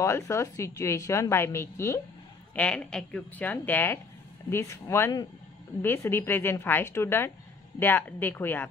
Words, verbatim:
solve a situation by making an equation that this one this represent five student. देखो यहाँ